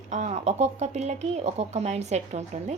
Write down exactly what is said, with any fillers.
ఒక్కొక్క పిల్లకి ఒక్కొక్క మైండ్ సెట్ ఉంటుంది.